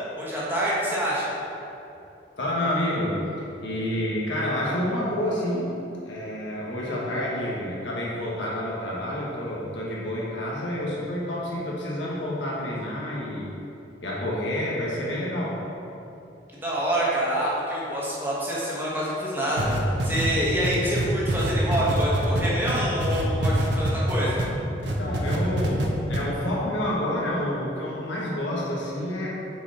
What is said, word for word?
Hoje à tarde, o que você acha? Fala, meu amigo. E, cara, eu acho uma boa, sim. É, hoje à tarde, acabei de voltar agora do trabalho, tô, tô de boa em casa, eu super top, sim. Tô precisando voltar a treinar e, e a correr, vai ser bem legal. Que da hora, cara. Ah, porque eu posso falar pra você, essa semana eu quase não fiz nada. Você, e aí, você curte fazer de hobby? Gosta de correr mesmo ou gosta de fazer outra coisa? Então, eu, é, o foco meu agora, o, o que eu mais gosto, assim, é